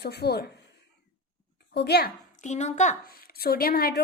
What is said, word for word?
So four हो गया तीनों का। Sodium hydro